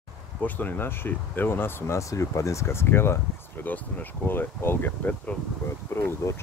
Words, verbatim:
Poštovani naši, evo nas u naselju Padinska skela ispred osnovne škole Olge Petrov, koja od prvog do